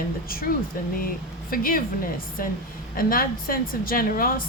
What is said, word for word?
and the truth and the forgiveness and, and that sense of generosity.